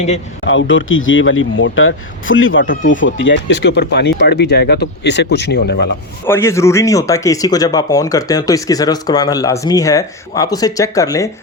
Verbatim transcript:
Outdoor की ये वाली मोटर फुल्ली वाटरप्रूफ होती है, इसके ऊपर पानी पड़ भी जाएगा तो इसे कुछ नहीं होने वाला। और ये ज़रूरी नहीं होता कि एसी को जब आप ऑन करते हैं तो इसकी सर्विस करवाना लाजमी है, आप उसे चेक कर लें।